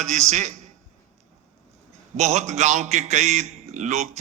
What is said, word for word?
जी से बहुत गांव के कई लोग